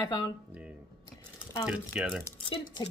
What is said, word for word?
iPhone. Yeah. Um, get it together. Get it together.